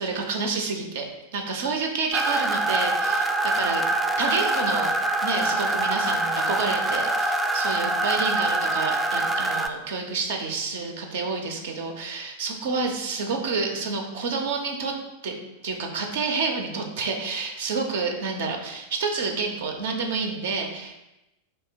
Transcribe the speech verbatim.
それが悲しすぎて、なんかそういう経験があるので、だから多言語のね、すごく皆さんに憧れてそういうバイリンガルとかあの教育したりする家庭多いですけど、そこはすごくその子供にとってっていうか家庭平和にとってすごくなんだろう、一つ言語何でもいいんで